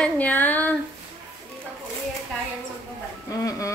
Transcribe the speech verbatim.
Kanya. Hindi pa po niya kayang magpabalik. Mm-mm.